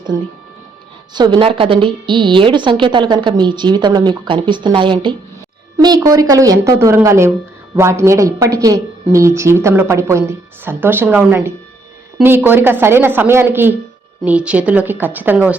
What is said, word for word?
వస్తుంది. సో విన్నారు కదండి, ఈ ఏడు సంకేతాలు కనుక మీ జీవితంలో మీకు కనిపిస్తున్నాయంటే మీ కోరికలు ఎంతో దూరంగా లేవు, వాటి నీడ ఇప్పటికే మీ జీవితంలో పడిపోయింది. సంతోషంగా ఉండండి. నీ కోరిక సరైన సమయానికి నీ చేతుల్లోకి ఖచ్చితంగా వస్తుంది.